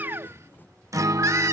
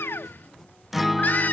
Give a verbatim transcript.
(no speech)